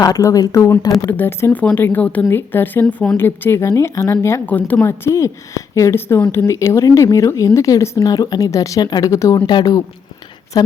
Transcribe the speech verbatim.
కార్లో వెళ్తూ ఉంటాను. ఇప్పుడు దర్శన్ ఫోన్ రింగ్ అవుతుంది. దర్శన్ ఫోన్ లిఫ్ట్ చేయగానే అనన్య గొంతు మార్చి ఏడుస్తూ ఉంటుంది. ఎవరండి మీరు, ఎందుకు ఏడుస్తున్నారు అని దర్శన్ అడుగుతూ ఉంటాడు.